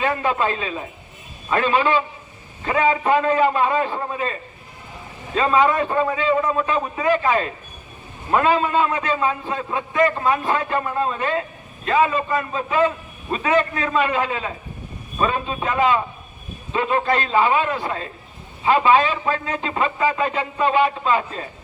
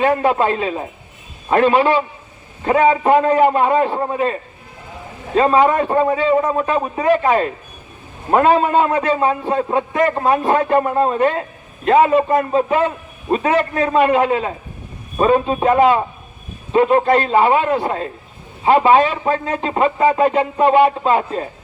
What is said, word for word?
पहिल्यांदा पाहिलेलं आहे आणि म्हणून खऱ्या अर्थानं या महाराष्ट्रामध्ये या महाराष्ट्रामध्ये एवढा मोठा उद्रेक आहे. मनामनामध्ये माणसा प्रत्येक माणसाच्या मनामध्ये या लोकांबद्दल उद्रेक निर्माण झालेला आहे. परंतु त्याला तो जो काही लावारस आहे हा बाहेर पडण्याची फक्त आता जनता वाट पाहते आहे.